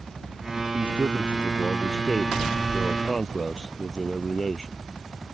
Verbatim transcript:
Each difference is the largest state. There are contrasts within every nation.